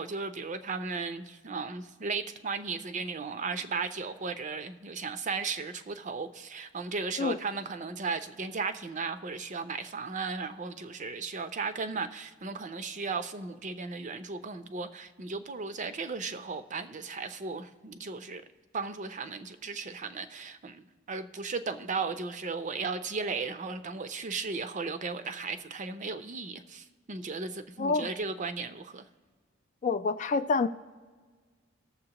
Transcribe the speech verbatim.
就是比如他们嗯 late twenties 就那种二十八九或者就像三十出头，嗯，这个时候嗯他们可能在组建家庭啊，或者需要买房啊，然后就是需要扎根嘛，那么可能需要父母这边的援助更多，你就不如在这个时候把你的财富就是帮助他们，就支持他们，嗯。而不是等到就是我要积累，然后等我去世以后留给我的孩子，它就没有意义。你觉得怎？你觉得哦，这个观点如何？我我太赞